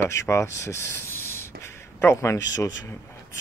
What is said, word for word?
Spaß. Es braucht man nicht so